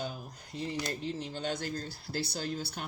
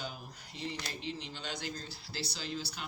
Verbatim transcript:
Uh, you didn't, you didn't even realize they, were, they saw you as